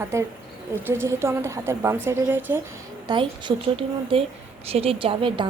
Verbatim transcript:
হাতের এটা যেহেতু আমাদের হাতের বাম সাইডে রয়েছে, তাই সূত্রটির মধ্যে সেটির যাবে ডান